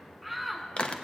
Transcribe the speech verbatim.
(no speech)